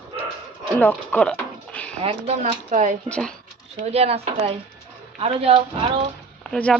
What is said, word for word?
Lock করা একদম নাস্তায়, যা সোজা নাস্তায়। আরো যাও, আরো যাও।